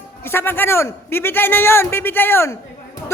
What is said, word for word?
Isa pang ganun. Bibigay na yon, bibigay yon.